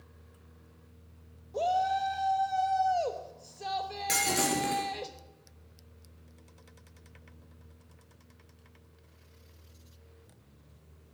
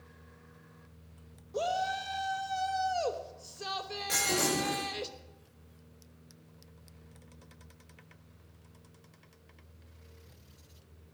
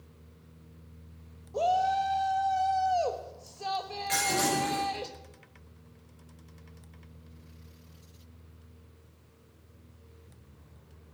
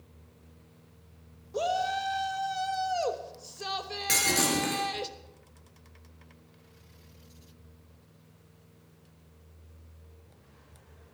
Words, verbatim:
Woo! Selfish!